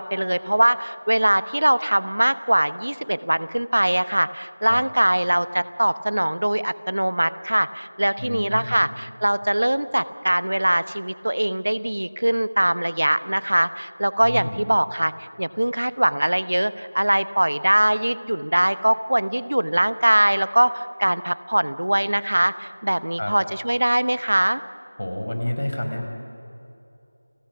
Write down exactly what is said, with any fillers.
ไปเลยเพราะว่าเวลาที่เราทำมากกว่ายี่สิบเอ็ดวันขึ้นไปอะค่ะร่างกายเราจะตอบสนองโดยอัตโนมัติค่ะแล้วทีอืนี้ล่ะค่ะมเราจะเริ่มจัดการเวลาชีวิตตัวเองได้ดีขึ้นตามระยะนะคะแล้วก็อย่างที่บอกค่ะอย่าเพิ่งคาดหวังอะไรเยอะอะไรปล่อยได้ยืดหยุ่นได้ก็ควรยืดหยุ่นร่างกายแล้วก็การพักผ่อนด้วยนะคะแบบนี้พอจะครับช่วยได้ไหมคะโอ้โฮวันนี้ได้คำแนะ